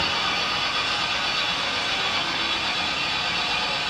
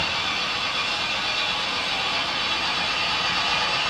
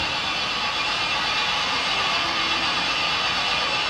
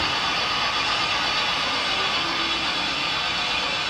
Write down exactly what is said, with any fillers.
(no speech)